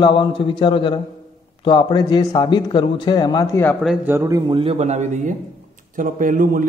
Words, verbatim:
લાવવાનું છે વિચારો જરા। તો આપણે જે સાબિત કરવું છે એમાંથી આપણે જરૂરી મૂલ્ય બનાવી દઈએ। ચલો પહેલું મૂલ્ય